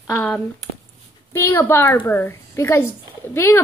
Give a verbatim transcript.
um, being a barber, because being a